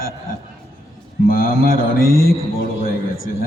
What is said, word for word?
মা আমার অনেক বড় হয়ে গেছে।